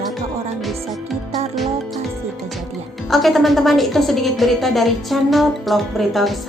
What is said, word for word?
berapa orang di sekitar lokasi kejadian. Oke teman-teman, itu sedikit berita dari channel Vlog Berita